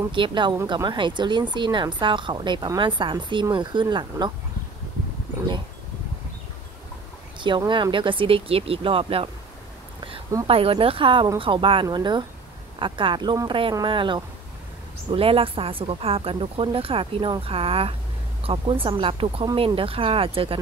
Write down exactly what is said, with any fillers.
ผมเก็บแล้วผมกับมาให้เจลินซีน้ำเศร้าเขาได้ประมาณสามสี่มือขึ้นหลังเนาะนี่เขียวงามเดี๋ยวก็สิได้เก็บอีกรอบแล้วผมไปก่อนเด้อค่ะผมเข้าบ้านก่อนเด้ออากาศลมแรงมากแล้วดูแลรักษาสุขภาพกันทุกคนเด้อค่ะพี่น้องค่ะขอบคุณสำหรับทุกคอมเมนต์เด้อค่ะเจอกัน